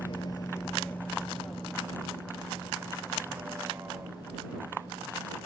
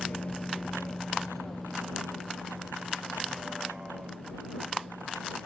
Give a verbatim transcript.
(no speech)